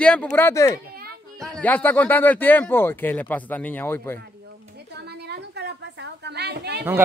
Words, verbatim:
Tiempo, apurate. Ya está contando el tiempo. ¿Qué le pasa a esta niña hoy, pues? De todas maneras, nunca lo ha pasado, camarada.